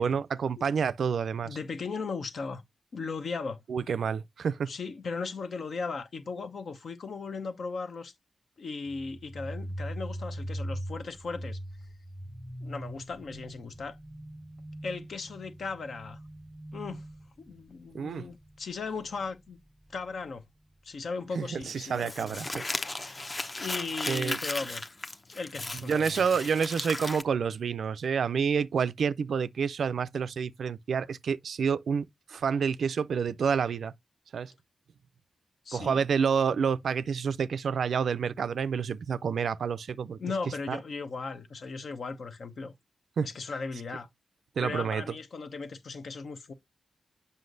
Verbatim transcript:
Bueno, acompaña a todo, De además. pequeño no me gustaba, lo odiaba. Uy, qué mal. Sí, pero no sé por qué lo odiaba. Y poco a poco fui como volviendo a probarlos y, y cada vez, cada vez me gusta más el queso. Los fuertes, fuertes, no me gustan, me siguen sin gustar. El queso de cabra, mm, Mm, mm, si sabe mucho a cabra, no. Si sabe un poco, sí. sí sabe a cabra. Y, Eh, pero vamos, el queso es una yo en delicia. eso, yo en eso soy como con los vinos, ¿eh? A mí cualquier tipo de queso, además te lo sé diferenciar. Es que he sido un fan del queso, pero de toda la vida, ¿sabes? Cojo a Sí. veces lo- los paquetes esos de queso rallado del Mercadona y me los empiezo a comer a palo seco porque es No, que pero yo, está, yo igual, o sea, yo soy igual, por ejemplo. Es que es una es que debilidad. te El lo problema para mí prometo. es cuando te metes pues en quesos muy fuertes.